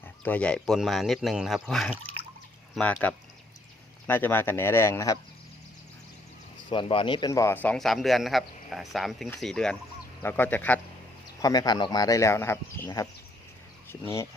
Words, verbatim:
ตัวใหญ่ปนมานิดนึงนะครับเพราะมากับน่าจะมากับแหนแดงนะครับส่วนบ่อนี้เป็นบ่อสองสามเดือนนะครับสามถึงสี่เดือนเราก็จะคัดพ่อแม่พันธุ์ออกมาได้แล้วนะครับเห็นไหมครับชุดนี้